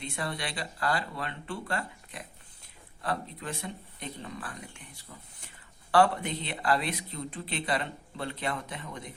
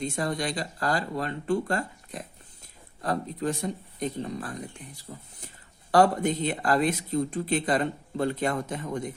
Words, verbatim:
तीसरा हो जाएगा आर वन टू का कैप। अब इक्वेशन एक नंबर मान लेते हैं इसको। अब देखिए आवेश क्यू टू के कारण बल क्या होता है वो देख